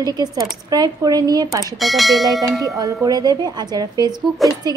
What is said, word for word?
চ্যানেলটিকে সাবস্ক্রাইব করে নিয়ে পাশে থাকা বেল আইকনটি অল করে দেবে। আর যারা ফেসবুক পেজ থেকে